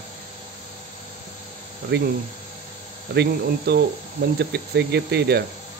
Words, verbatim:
ring ring untuk menjepit V G T dia.